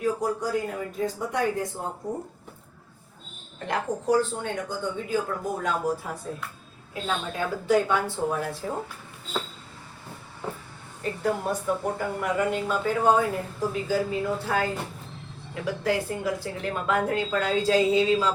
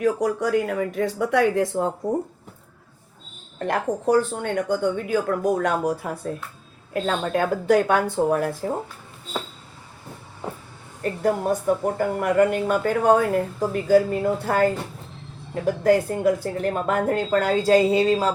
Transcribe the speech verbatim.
Video call કરીને અમે dress બતાવી દેશું આખું, એટલે આખું ખોલશું નહીં, નકર તો વિડીયો પણ બહુ લાંબો થશે. એટલા માટે આ બધાય પાંચસો વાળા છે હો. એકદમ મસ્ત કોટનમાં રનિંગમાં પહેરવા હોય ને તો બી ગરમી ન થાય ને. બધાય સિંગલ સિંગલ, એમાં બાંધણી પણ આવી જાય હેવીમાં.